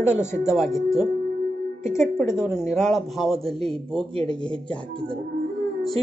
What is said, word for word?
ಹೊರಡಲು ಸಿದ್ಧವಾಗಿತ್ತು. ಟಿಕೆಟ್ ಪಡೆದವರು ನಿರಾಳ ಭಾವದಲ್ಲಿ ಬೋಗಿಯೆಡೆಗೆ ಹೆಜ್ಜೆ ಹಾಕಿದರು.